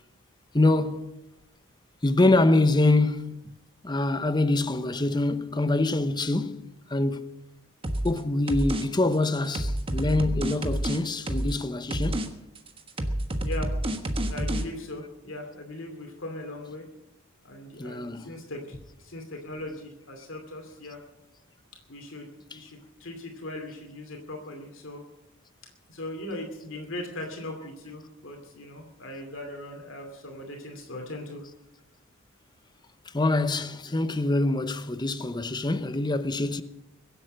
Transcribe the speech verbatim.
You know, it's been amazing uh, having this conversation conversation with you, and hope we the two of us has learned a lot of things from this conversation. Yeah, I believe so. Yeah, I believe we've come a long way, and and Yeah, since tech since technology has helped us, yeah, we should we should treat it well. We should use it properly. So so you know, it's been great catching up with you, but you know, I gotta run. I have some other things to attend to. all right. Thank you very much for this conversation. I really appreciate it.